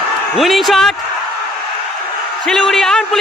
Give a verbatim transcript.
Winning shot. Siliguri and